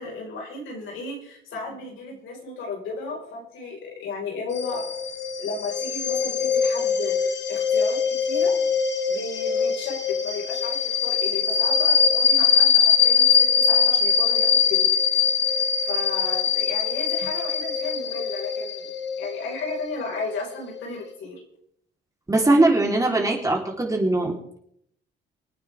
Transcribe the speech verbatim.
الوحيد إن إيه، ساعات بييجي لِك ناس مترددة، فأنتِ يعني إيه هو لمّا تيجي مثلًا تدّي لحد اختيارات كتيرة بي بيتشتت ما بيبقاش عارف يختار إيه، فساعات بقى تقعدي مع حد حرفيًا ست ساعات عشان يقرر ياخد تيكت. ف يعني هي دي الحاجة الوحيدة اللي فيها مملة، لكن يعني أي حاجة تانية لأ عادي أسهل من التانية بكتير. بس إحنا بما إننا بنات أعتقد إنه